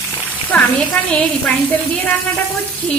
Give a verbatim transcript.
তো আমি এখানে রিফাইন তেল দিয়ে রান্নাটা করছি।